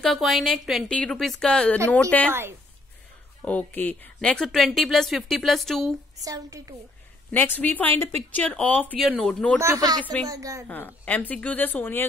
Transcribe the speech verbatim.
का कॉइन है, twenty rupees का नोट है। Okay, next twenty plus fifty plus two seventy two. Next we find the picture of your note. Note के ऊपर किसमें, हाँ एमसीक्यूज है, सोनिया